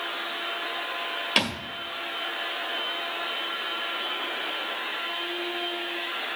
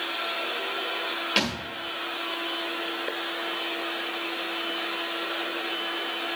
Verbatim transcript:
(no speech)